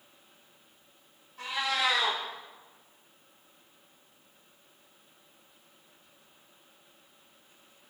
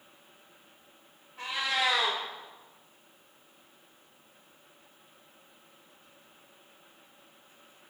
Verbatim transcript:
(no speech)